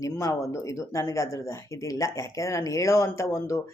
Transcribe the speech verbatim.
ನಿಮ್ಮ ಒಂದು ಇದು ನನಗೆ ಅದ್ರದ್ದು ಇದಿಲ್ಲ. ಯಾಕೆಂದರೆ ನಾನು ಹೇಳೋ ಅಂಥ ಒಂದು